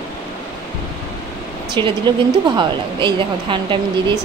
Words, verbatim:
সেটা দিলেও কিন্তু ভালো লাগবে। এই দেখো ধানটা আমি দিয়ে দিয়েছি।